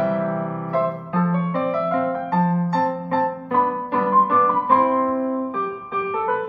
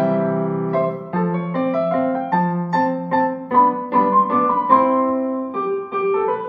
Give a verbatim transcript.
(no speech)